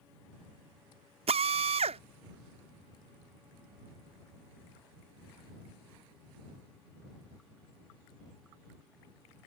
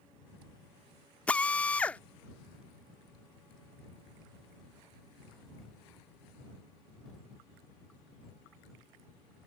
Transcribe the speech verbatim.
(no speech)